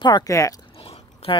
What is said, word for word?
park at. Okay.